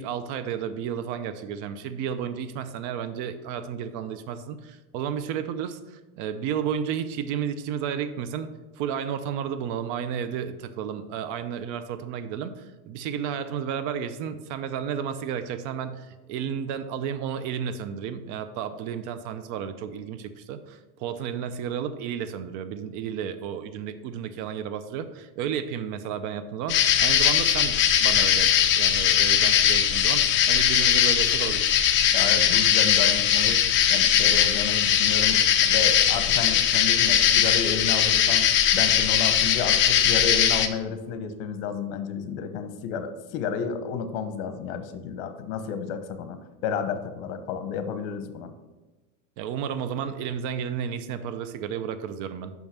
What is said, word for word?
altı ayda ya da bir yılda falan gerçekleşen bir şey. Bir yıl boyunca içmezsen eğer bence hayatın geri kalanında içmezsin. O zaman biz şöyle yapabiliriz. Ee, bir yıl boyunca hiç yediğimiz içtiğimiz ayrı gitmesin. Full aynı ortamlarda bulunalım. Aynı evde takılalım. e, Aynı üniversite ortamına gidelim. Bir şekilde hayatımız beraber geçsin. Sen mesela ne zaman sigara içeceksen ben elinden alayım onu elimle söndüreyim. Yani hatta Abdülhamid'in bir tane sahnesi var öyle çok ilgimi çekmişti. Polat'ın elinden sigara alıp eliyle söndürüyor. Bildiğin eliyle o ucundaki, ucundaki yanan yere bastırıyor. Öyle yapayım mesela ben yaptığım zaman. Aynı zamanda sen bana öyle yani e, ben sigara içtiğim zaman hani birbirimize böyle destek olabiliriz. Ya evet, bu güzel bir dayanışma olur. Ben şöyle olacağını düşünüyorum ve artık hani sen dedin ya sigarayı eline alırsan ben seni ona atınca artık sigarayı eline alma evresine geçmemiz lazım bence bizim direkt hani sigara, sigarayı unutmamız lazım ya bir şekilde artık nasıl yapacaksak ona beraber takılarak falan da yapabiliriz bunu. Ya umarım o zaman elimizden gelenin en iyisini yaparız ve sigarayı bırakırız diyorum ben.